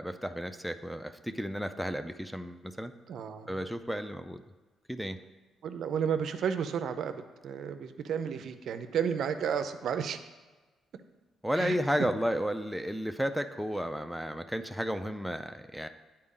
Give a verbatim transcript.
بافتح بنفسي أك أفتكر إن أنا أفتح الapplication مثلًا، آه. فباشوف بقى اللي موجود، كده يعني. وال ولمّا بتشوفهاش بسرعة بقى بت بت بتعمل إيه فيك؟ يعني بتعمل معاك إيه أقصد معلش؟ ولا أي حاجة والله، هو ال اللي فاتك هو ما ما ما كانش حاجة مهمة يعني.